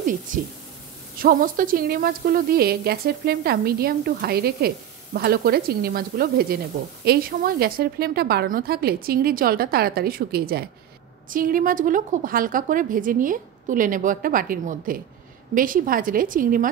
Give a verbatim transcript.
দিচ্ছি। সমস্ত চিংড়ি মাছগুলো দিয়ে গ্যাসের ফ্লেমটা মিডিয়াম টু হাই রেখে ভালো করে চিংড়ি মাছগুলো ভেজে নেব। এই সময় গ্যাসের ফ্লেমটা বাড়ানো থাকলে চিংড়ির জলটা তাড়াতাড়ি শুকিয়ে যায়। চিংড়ি মাছগুলো খুব হালকা করে ভেজে নিয়ে তুলে নেব একটা বাটির মধ্যে। বেশি ভাজলে চিংড়ি মাছ